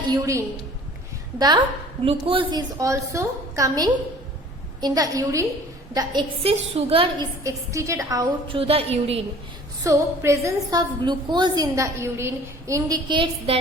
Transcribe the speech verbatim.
urine. The glucose is also coming in the urine. The excess sugar is excreted out through the urine. So presence of glucose in the urine indicates that